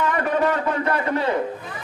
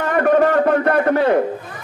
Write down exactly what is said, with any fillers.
गढ़वाल पंचायत में